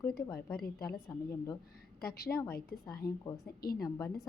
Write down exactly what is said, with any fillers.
ప్రకృతి వైపరీత్యాల సమయంలో తక్షణ వైద్య సహాయం కోసం ఈ నంబర్ని